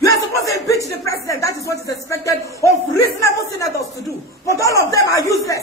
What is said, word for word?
You are supposed to impeach the president. That is what is expected of reasonable senators to do. But all of them are useless.